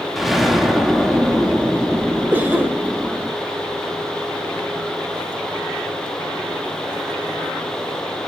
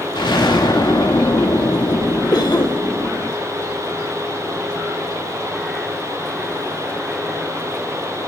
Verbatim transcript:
(no speech)